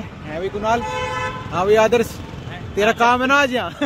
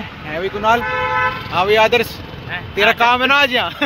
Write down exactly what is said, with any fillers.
है भी कुणाल। हाँ भी आदर्श तेरा काम है ना आज यहाँ।